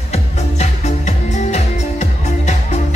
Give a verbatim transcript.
(no speech)